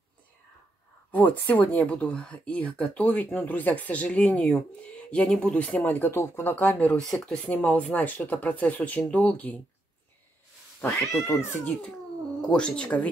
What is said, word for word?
Вот, сегодня я буду их готовить. Но, друзья, к сожалению, я не буду снимать готовку на камеру. Все, кто снимал, знают, что это процесс очень долгий. Так, вот тут он сидит, кошечка.